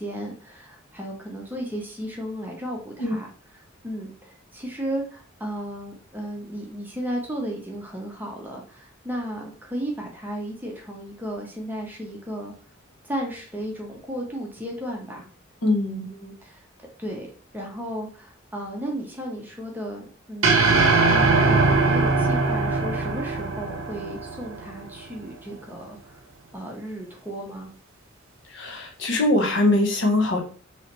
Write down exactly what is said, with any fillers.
间，还有可能做一些牺牲来照顾他。嗯，其实，呃呃，你你现在做的已经很好了，那可以把它理解成一个现在是一个暂时的一种过渡阶段吧。嗯，嗯，对，然后，呃，那你像你说的，嗯，你有计划说什么时候会送他去这个，呃，日托吗？其实我还没想好